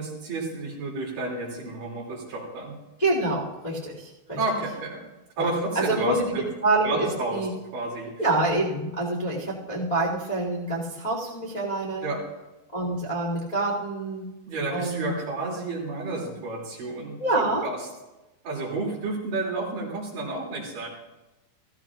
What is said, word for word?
Finanzierst du dich nur durch deinen jetzigen Homeoffice-Job dann? Genau, richtig, Okay, richtig. ja. Aber Ja, also trotzdem, du hast positive du Bezahlung hast ist Haus die quasi. ja, eben. Also du ich habe in beiden Fällen 'n ganzes Haus für mich alleine Ja. und, äh, mit Garten Ja, da bist du ja und quasi in meiner Situation so Ja. fast. Also hoch dürften deine laufenden Kosten dann auch nicht sein.